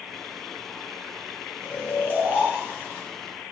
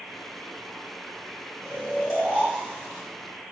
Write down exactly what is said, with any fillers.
(no speech)